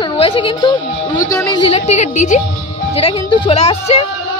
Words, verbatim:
রয়েছে কিন্তু রুদ্রনীল ইলেকট্রিকের ডিজি, যেটা কিন্তু চলে আসছে